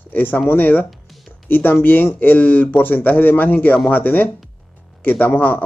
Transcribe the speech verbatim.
esa moneda y también el porcentaje de margen que vamos a tener, que estamos a